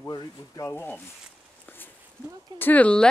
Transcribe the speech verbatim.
where it would go on. To the left.